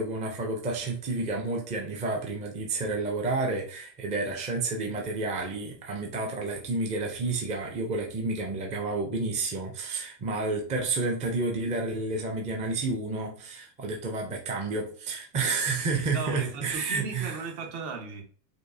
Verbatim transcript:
con una facoltà scientifica molti anni fa prima di iniziare a lavorare ed era scienze dei materiali, a metà tra la chimica e la fisica. Io con la chimica me la cavavo benissimo, ma al terzo tentativo di dare l'esame di analisi uno ho detto vabbè, cambio. No, ma hai fatto chimica, non hai fatto analisi.